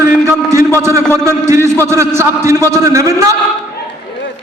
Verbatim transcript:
Income তিন বছরে করবেন, তিরিশ বছরের চাপ তিন বছরে নেবেন না।